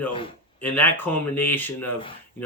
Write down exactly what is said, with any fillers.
you know, in that culmination of, you know,